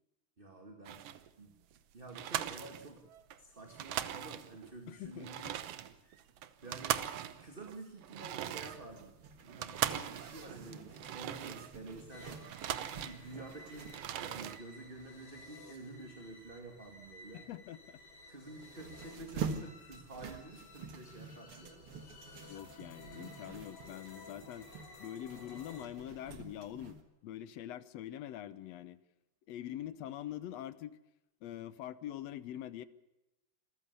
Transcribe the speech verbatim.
Ya abi ben... Ya bir kere çok saçma bir şey var. Yani şöyle düşündüm. Yani kıza bir ihtimalle var. Dünyadaki göze görünebilecek ilk evrim yaşanıyor falan yapardım böyle. Kızın dikkatini çekmeye çalışırım. Kız hayırlı. Bir şey yaparsın yani. Yok yani imkanı yok. Ben zaten böyle bir durumda maymuna derdim. Ya oğlum böyle şeyler söyleme derdim yani. Evrimini tamamladın artık e, farklı yollara girme diye.